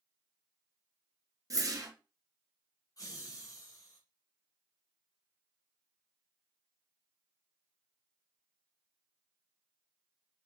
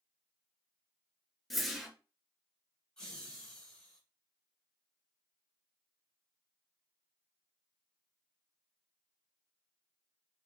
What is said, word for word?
(no speech)